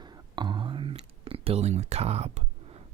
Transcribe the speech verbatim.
on building with Cobb